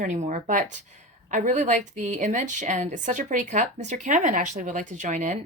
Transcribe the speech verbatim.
anymore, but I really liked the image and it's such a pretty cup. Mister Kamen actually would like to join in.